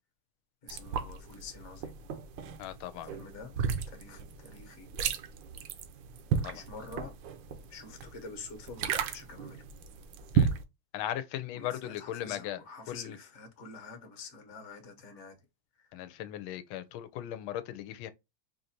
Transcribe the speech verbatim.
اسمه فول الصين العظيم. اه طبعا الفيلم ده تاريخي تاريخي طبعا. مش مرة شفته كده بالصدفة وما عرفتش اكمله. انا عارف فيلم ايه برضو اللي كل ما جاء حافظ كل الافيهات كل حاجة، بس لا اعيدها تاني عادي. انا الفيلم اللي كان طول كل المرات اللي جه فيها